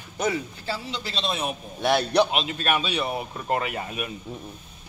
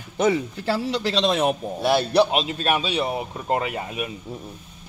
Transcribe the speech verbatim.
Betul. Pikanto pikanto kaya apa? Lah iya, kalau pikanto ya gur Korea lho. Heeh.